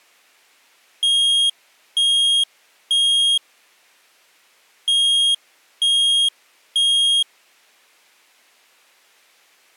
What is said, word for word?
(no speech)